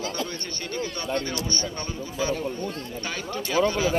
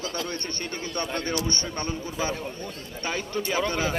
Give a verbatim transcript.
কথা রয়েছে সেটি কিন্তু আপনাদের অবশ্যই পালন করবার দায়িত্বটি আপনারা